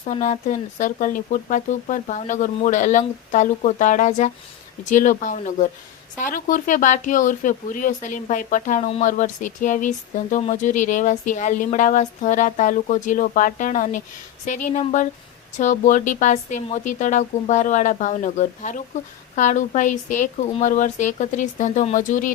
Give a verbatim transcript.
સોનાથ સર્કલની footpath ઉપર, ભાવનગર, મૂળ અલંગ, તાલુકો તળાજા, જિલ્લો ભાવનગર। શાહરૂખ ઉર્ફે બાઠિયો ઉર્ફે ભૂરિયો સલીમભાઈ પઠાણ, ઉંમર વર્ષ અઠ્યાવીસ, ધંધો મજૂરી, રહેવાસી હાલ લીમડાવાસ, થરા, તાલુકો જિલ્લો પાટણ અને શેરી નંબર છ બોરડી પાસે, મોતી તળાવ, કુંભારવાડા, ભાવનગર। ફારૂક કાળુભાઈ શેખ, ઉંમર વર્ષ એકત્રીસ, ધંધો મજૂરી,